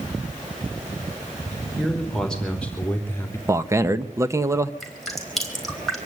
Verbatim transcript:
Here are the pods now to the way to happy. Bach entered, looking a little